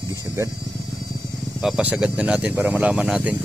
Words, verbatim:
Sige, sagad. Papasagad na natin para malaman natin